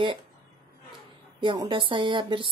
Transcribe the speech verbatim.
yang udah saya bersihkan